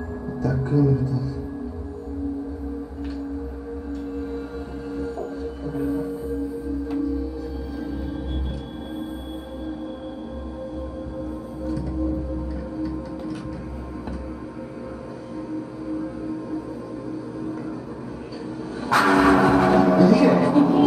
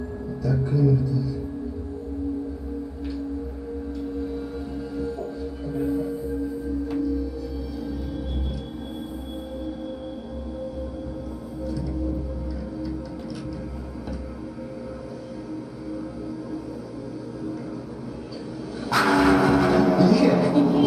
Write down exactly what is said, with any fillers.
Так, камера-то.